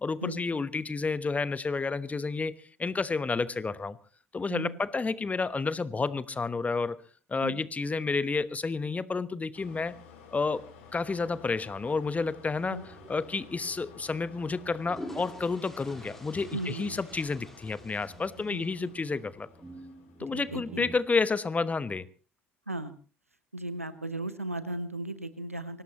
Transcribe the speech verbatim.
और ऊपर से ये उल्टी चीज़ें जो है नशे वगैरह की चीज़ें ये इनका सेवन अलग से कर रहा हूँ। तो मुझे ल पता है कि मेरा अंदर से बहुत नुकसान हो रहा है और अ, ये चीज़ें मेरे लिए सही नहीं है परंतु देखिए मैं अ, काफ़ी ज़्यादा परेशान हूँ और मुझे लगता है ना अ, कि इस समय पे मुझे करना और करूँ तो करूँ क्या? मुझे यही सब चीज़ें दिखती हैं अपने आस-पास तो मैं यही सब चीज़ें कर लेता हूँ। तो मुझे कृपया कर कोई ऐसा समाधान दें। हाँ। जी, मैं आपको ज़रूर समाधान दूँगी लेकिन जहाँ तक